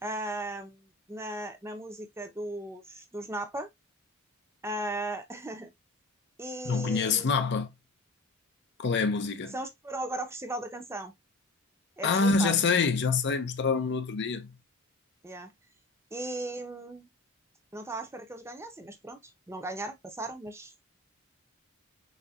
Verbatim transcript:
uh, na, na música dos, dos Napa. Uh, Não conheço e Napa. Qual é a música? são os que foram agora ao Festival da Canção. É dos Ah, já Napa. sei, já sei. Mostraram-me no outro dia. Yeah. E hum, não estava à espera que eles ganhassem, mas pronto, não ganharam, passaram, mas